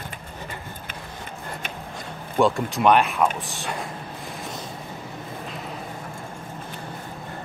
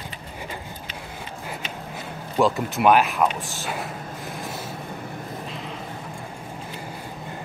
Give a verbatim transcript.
Welcome to my house.